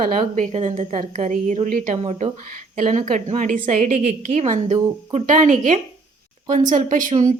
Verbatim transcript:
ಪಲಾವ್ಗೆ ಬೇಕಾದಂಥ ತರಕಾರಿ ಈರುಳ್ಳಿ ಟೊಮೊಟೊ ಎಲ್ಲನೂ ಕಟ್ ಮಾಡಿ ಸೈಡಿಗೆ ಇಕ್ಕಿ ಒಂದು ಕುಟಾಣಿಗೆ ಒಂದು ಸ್ವಲ್ಪ ಶುಂಠಿ